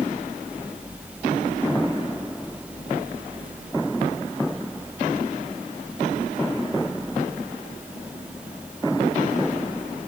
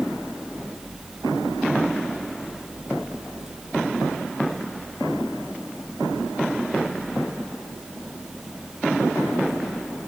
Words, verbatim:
(no speech)